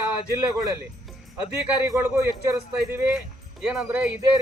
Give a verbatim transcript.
ಜಿಲ್ಲೆಗಳಲ್ಲಿ ಅಧಿಕಾರಿಗಳಿಗೂ ಎಚ್ಚರಿಸ್ತಾ ಇದೀವಿ ಏನಂದ್ರೆ ಇದೇ